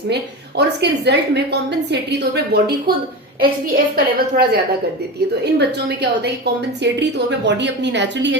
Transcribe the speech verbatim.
में, और उसके रिजल्ट में कॉम्पेंसेटरी तौर पे बॉडी खुद एच बी एफ का लेवल थोड़ा ज्यादा कर देती है। तो इन बच्चों में क्या होता है कि कॉम्पेंसेटरी तौर पे बॉडी अपनी नेचुरली